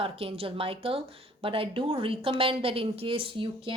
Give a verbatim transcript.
Archangel Michael, but I do recommend that in case you can